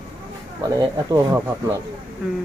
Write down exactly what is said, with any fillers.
মানে এত অভাব আপনার।